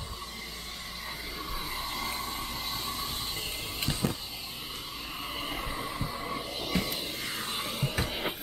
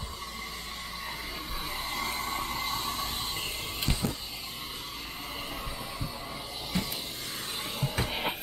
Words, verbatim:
(no speech)